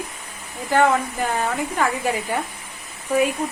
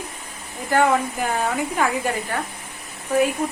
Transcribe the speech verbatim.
এটা অনেকদিন আগেকার এটা। তো এই